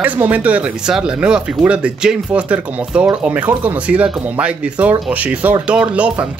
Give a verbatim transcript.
Es momento de revisar la nueva figura de Jane Foster como Thor, o mejor conocida como Mike the Thor o She-Thor, Thor Love and